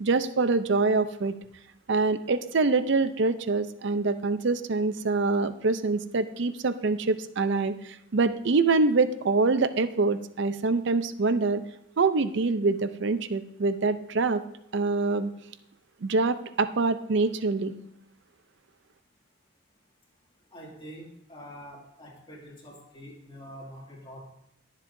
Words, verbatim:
just for the joy of it. And it's the little gestures and the consistent uh, presence that keeps our friendships alive. But even with all the efforts, I sometimes wonder how we deal with the friendship with that draft, uh, draft apart naturally. I think uh, expectations of key, uh, not at all.